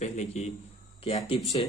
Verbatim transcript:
पहले की क्या टिप्स है